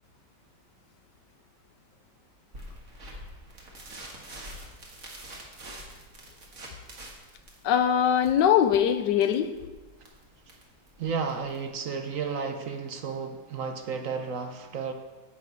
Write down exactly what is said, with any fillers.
Uh, no way, really. Yeah, it's uh, real. I feel so much better after